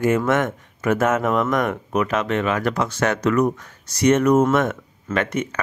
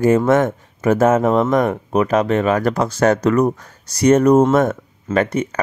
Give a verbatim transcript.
ගෙම ප්‍රධානවම ගෝඨාභය රාජපක්ෂ ඇතුළු සියලුම මැති